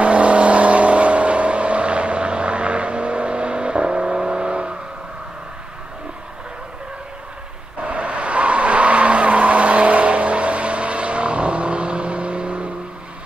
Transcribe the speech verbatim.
(no speech)